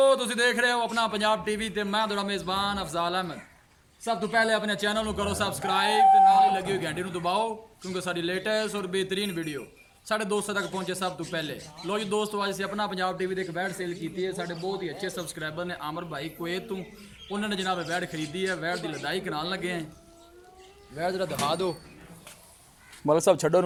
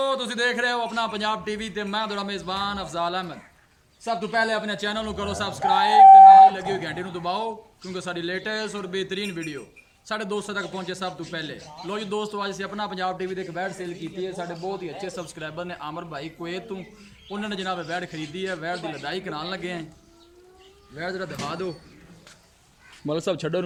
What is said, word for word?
ਤੁਸੀਂ ਦੇਖ ਰਹੇ ਹੋ ਆਪਣਾ ਪੰਜਾਬ ਟੀਵੀ ਤੇ ਮੈਂ ਤੁਹਾਡਾ ਮੇਜ਼ਬਾਨ ਅਫਜ਼ਾਲ ਅਹਿਮਦ। ਸਭ ਤੋਂ ਪਹਿਲੇ ਆਪਣੇ ਚੈਨਲ ਨੂੰ ਕਰੋ ਸਬਸਕ੍ਰਾਈਬ ਤੇ ਨਾਲ ਹੀ ਲੱਗੀ ਹੋਈ ਘੰਟੀ ਨੂੰ ਦਬਾਓ ਕਿਉਂਕਿ ਸਾਡੀ ਲੇਟੈਸਟ ਔਰ ਬਿਹਤਰੀਨ ਵੀਡੀਓ ਸਾਡੇ ਦੋਸਤਾਂ ਤੱਕ ਪਹੁੰਚੇ ਸਭ ਤੋਂ ਪਹਿਲੇ। ਲੋ ਜੀ ਦੋਸਤੋ, ਅੱਜ ਅਸੀਂ ਆਪਣਾ ਪੰਜਾਬ ਟੀਵੀ ਤੇ ਇੱਕ ਵੈਡ ਸੇਲ ਕੀਤੀ ਹੈ। ਸਾਡੇ ਬਹੁਤ ਹੀ ਅੱਛੇ ਸਬਸਕ੍ਰਾਈਬਰ ਨੇ ਆਮਰ ਭਾਈ ਕੁਵੈਤ ਤੋਂ, ਉਹਨਾਂ ਨੇ ਜਨਾਬ ਵੈਡ ਖਰੀਦੀ ਹੈ। ਵੈਡ ਦੀ ਲਦਾਈ ਕਰਾਉਣ ਲੱਗੇ हैं। वैड जरा दिखा दो मलक साहब छो